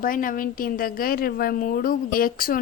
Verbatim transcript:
Naveen team దగ్గర ఇరవై మూడు ఎక్స్